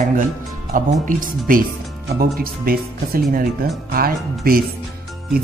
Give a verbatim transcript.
Triangle about it's base. About it's base कसं लिहिणार इथं, आय बेस